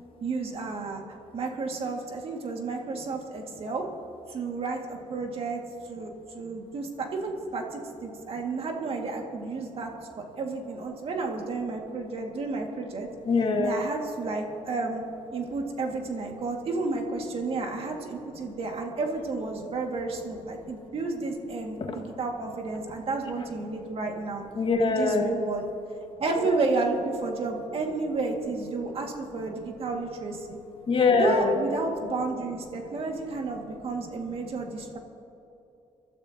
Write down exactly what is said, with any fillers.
use uh, Microsoft, I think it was Microsoft Excel, to write a project, to, to do st even statistics. I had no idea I could use that for everything. Until when I was doing my project, doing my project, yeah. I had to like um, input everything I got, even my questionnaire, I had to input it there, and everything was very, very smooth. Like it builds this um, digital confidence, and that's one thing you need right now yeah. in this real world. Everywhere you are looking for a job, anywhere it is, you will ask you for your digital literacy. Yeah. Without boundaries, technology kind of becomes a major distraction.